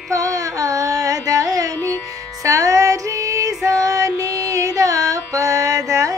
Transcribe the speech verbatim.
पादनि सरि सा नि दा पद